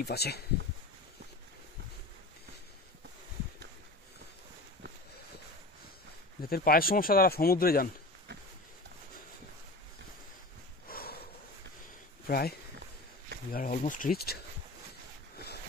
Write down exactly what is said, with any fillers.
Face. যাদের পায়ের সমস্যা তারা সমুদ্রে যান। প্রায় we are almost reached.